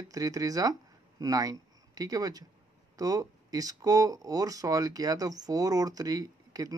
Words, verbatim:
Three three ज़ा nine, ठीक है बच्चों। तो इसको और सॉल्व किया तो फोर और थ्री कितना